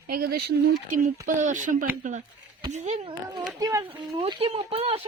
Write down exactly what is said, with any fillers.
ഏകദേശം നൂറ്റി മുപ്പത് വർഷം പഴക്കമുള്ള നൂറ്റി നൂറ്റി മുപ്പത് വർഷം